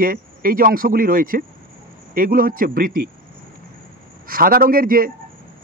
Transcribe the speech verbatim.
এই যে অংশগুলি রয়েছে এগুলো হচ্ছে বৃতি। সাদা রঙের যে